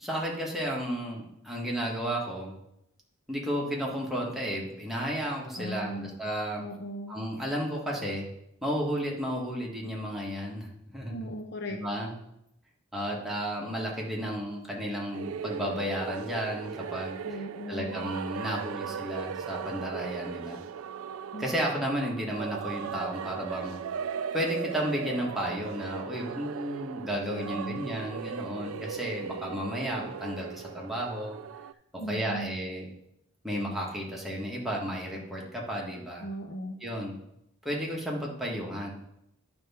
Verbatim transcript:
Sa'kin kasi ang ang ginagawa ko, hindi ko kinokompronta, eh, hinahayaan ko sila Hmm, basta oo. ang alam ko kasi mahuhuli at mahuhuli din yang mga 'yan. Oo, 'Di korek. ba? At, ah, malaki din ang kanilang pagbabayaran diyan kapag Oo. talagang nahuli sila sa pandaraya nila. Kasi ako naman hindi naman ako yung taong para bang puwede kitang bigyan ng payo na, "Uy, 'wag mong gagawin yang ganyan, ganoon, kasi baka mamaya matanggal ka sa trabaho o kaya, Mm. eh, may makakita sa'yo na iba mai-report ka pa." 'Di ba? Oo. 'Yun, puwede ko siyang pagpayuhan.